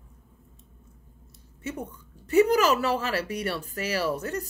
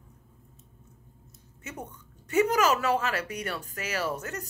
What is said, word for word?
People, people don't know how to be themselves. It is